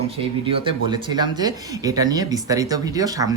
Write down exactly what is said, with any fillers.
সেই ভিডিওতে বলেছিলাম যে এটা নিয়ে বিস্তারিত ভিডিও সামনে